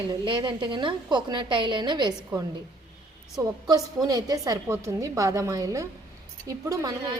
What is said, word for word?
లేదంటే కన్నా coconut oil అయినా వేసుకోండి. సో ఒక్క స్పూన్ అయితే సరిపోతుంది బాదం ఆయిల్. ఇప్పుడు మనం